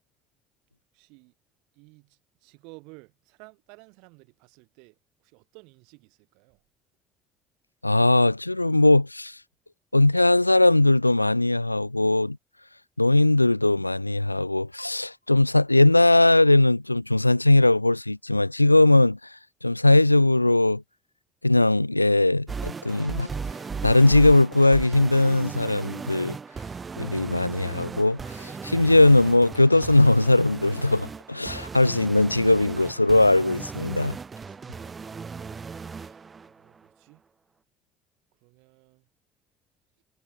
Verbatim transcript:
혹시 이 지- 직업을 사람 다른 사람들이 봤을 때 혹시 어떤 인식이 있을까요? 아, 주로 뭐 은퇴한 사람들도 많이 하고 노인들도 많이 하고 좀 사, 옛날에는 좀 중산층이라고 볼 수 있지만 지금은 좀 사회적으로 그냥 예 다른 직업을 구하기 힘든 사람들도 많고 심지어는 뭐 교도소 경찰도 할 수 있는 직업인 것으로 알고 있습니다. 뭐지? 그러면